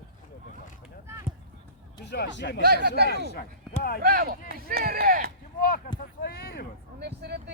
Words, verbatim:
Бежать, Дима! Дай вратарю! Право! Шире! Тимоха, со своим! Не всередині!